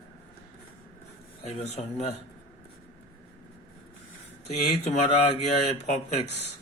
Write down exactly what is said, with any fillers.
आई बात समझ में। तो यही तुम्हारा आ गया एफ ऑफ एक्स।